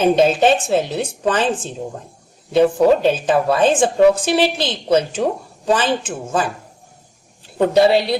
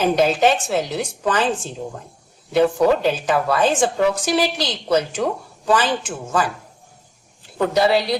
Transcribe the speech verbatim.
and delta x value is zero point zero one. Therefore, delta y is approximately equal to zero point two one. Put the value